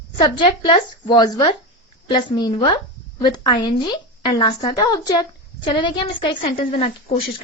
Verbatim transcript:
Subject plus was verb plus main verb with ing and last आता है object. चलिए देखिए हम इसका एक सेंटेंस बना के कोशिश